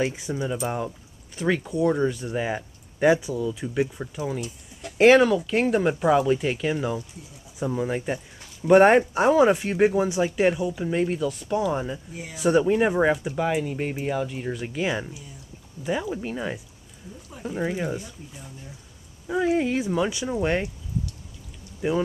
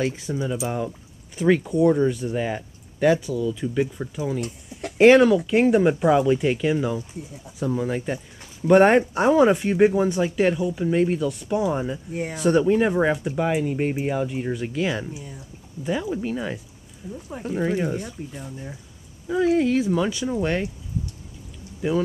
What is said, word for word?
likes him at about three quarters of that. That's a little too big for Tony. Animal Kingdom would probably take him though. Yeah. Someone like that. But I I want a few big ones like that, hoping maybe they'll spawn. Yeah. So that we never have to buy any baby algae eaters again. Yeah. That would be nice. It looks like oh, there he goes. Happy down there. Oh yeah, he's munching away.